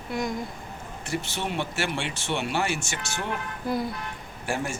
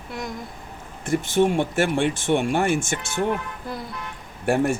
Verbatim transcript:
thrips ಮತ್ತು mites ಅನ್ನೋ insects damage